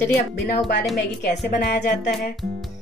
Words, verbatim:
चलिए अब बिना उबाले मैगी कैसे बनाया जाता है